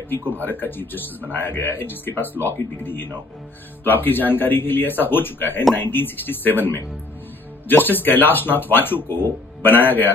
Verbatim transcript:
व्यक्ति को भारत का चीफ जस्टिस बनाया गया है जिसके पास लॉ की डिग्री ही ना हो। तो आपकी जानकारी के लिए ऐसा हो चुका है नाइनटीन सिक्सटी सेवन में जस्टिस कैलाश नाथ वाचू को बनाया गया